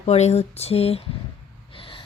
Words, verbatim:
পরে হচ্ছে